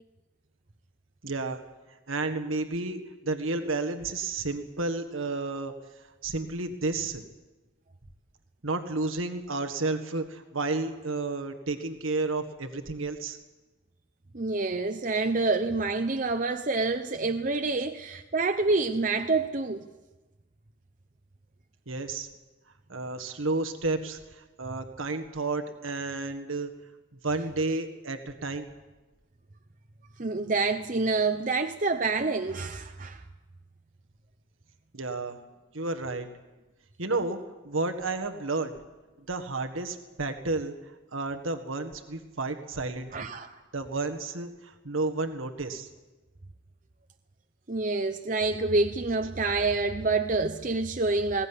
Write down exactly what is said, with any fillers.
Yeah, and maybe the real balance is simple, uh, simply this: not losing ourselves while uh, taking care of everything else. Yes, and uh, reminding ourselves every day that we matter too. Yes, uh, slow steps, uh, kind thought, and uh, one day at a time. That's enough. That's the balance. Yeah, you are right. You know what I have learned? The hardest battle are the ones we fight silently, the ones uh, no one notice. Yes, like waking up tired but uh, still showing up.